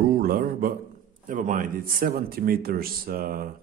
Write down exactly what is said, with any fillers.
ruler, but never mind, it's seventy meters uh,